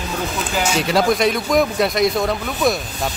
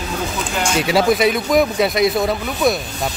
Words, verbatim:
Merupakan... Okay, kenapa saya lupa? Bukan saya seorang pelupa, tapi